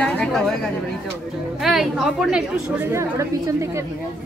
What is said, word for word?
অপর্ণা একটু সরে যা, ওরা পিছন থেকে